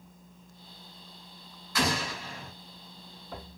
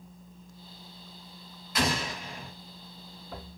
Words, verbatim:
(no speech)